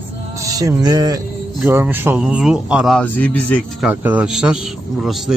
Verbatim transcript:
Şimdi görmüş olduğunuz bu araziyi biz ektik arkadaşlar. Burası da